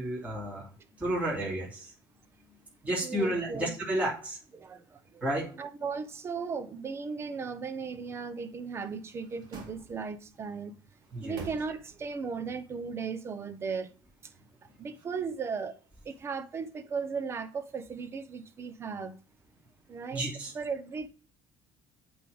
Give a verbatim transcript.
to uh, to rural areas just to rela- just to relax, right? And also, being in urban area, getting habituated to this lifestyle, we Yes. cannot stay more than two days over there because uh, it happens because the lack of facilities which we have, right? Yes. For every